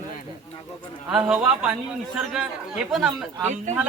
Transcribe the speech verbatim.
हवा पाणी निसर्ग हे पण आम्हाला